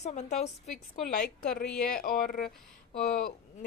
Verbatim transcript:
समंता उस पिक्स को लाइक कर रही है और